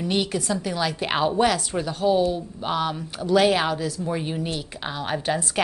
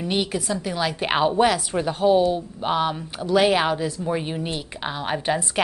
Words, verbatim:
Unique is something like the Out West, where the whole um, layout is more unique. Uh, I've done